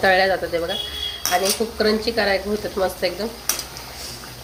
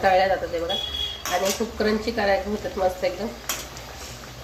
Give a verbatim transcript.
तळल्या जातात ते बघा. आणि खूप क्रंची करायला होतात मस्त एकदम.